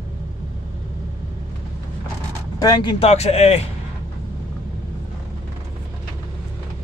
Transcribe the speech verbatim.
Penkin taakse ei.